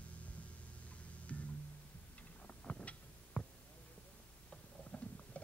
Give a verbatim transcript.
(no speech)